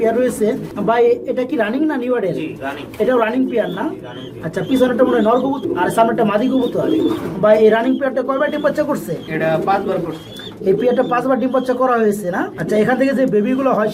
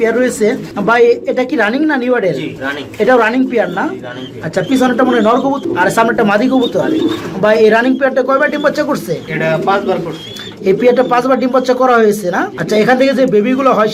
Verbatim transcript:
Pair রয়েছে ভাই, এটা কি রানিং না নিউ অ্যাডাল্ট? এটাও রানিং পেয়ার না? আচ্ছা, পিছনেরটা মনে হয় নর কবুতর আর সামনেটা মাদি কবুতর। ভাই এই রানিং পেয়ারটা কয়বার ডিম বাচ্চা করছে? এটা পাঁচবার করছে। এই পেয়ারটা পাঁচবার ডিম বাচ্চা করা হয়েছে না? আচ্ছা, এখান থেকে যে বেবি গুলো হয়